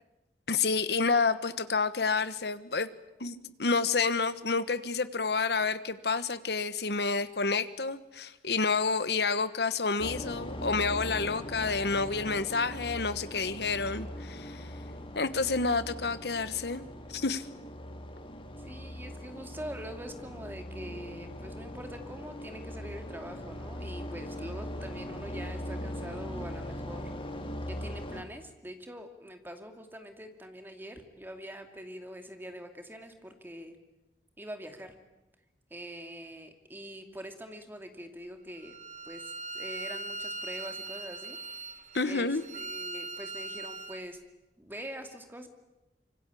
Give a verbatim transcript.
Sí, y nada, pues tocaba quedarse. Pues, no sé, no, nunca quise probar a ver qué pasa, que si me desconecto y no hago, y hago caso omiso, o me hago la loca de no vi el mensaje, no sé qué dijeron. Entonces nada, tocaba quedarse. Sí, y es que justo luego es como de que, pues no importa cómo, tiene que salir el trabajo, ¿no? Y pues luego también uno ya está cansado o a lo mejor ya tiene planes. De hecho, me pasó justamente también ayer, yo había pedido ese día de vacaciones porque iba a viajar. Eh, y por esto mismo de que te digo que pues eh, eran muchas pruebas y cosas así, Ujú. este, pues me dijeron, pues ve, haz tus cosas